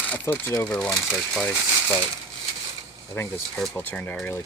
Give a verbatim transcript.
I flipped it over once or twice, but I think this purple turned out really